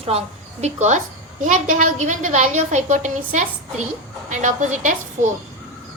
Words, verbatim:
strong because here they have given the value of hypotenuse as three and opposite as four.